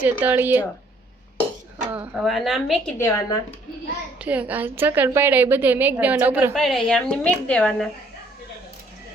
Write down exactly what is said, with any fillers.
તે તળીએ. હા હવે આને આમ મેકી દેવાના. ઠીક આ ચક્કર પાડ્યા બધે મેક દેવાના ઉપર પાડ્યા આમને મેક દેવાના.